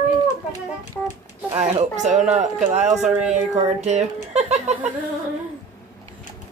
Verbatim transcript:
I hope so not, because I also record too.